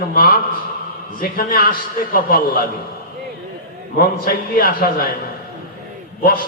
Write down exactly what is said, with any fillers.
মাঠ যেখানে আসতে কপাল লাগে, মন চাইলে আসা যায় না, বসতে